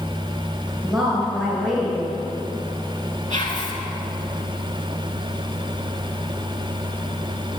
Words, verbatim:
Love I waited.